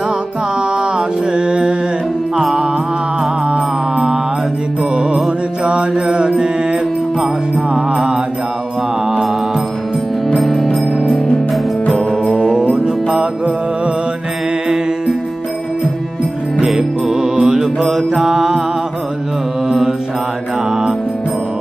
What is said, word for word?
আকাশে আজ কোন চরণে আসা যাওয়া, কোন ফাগুনে যে ফুল ফোটা হলো সারা।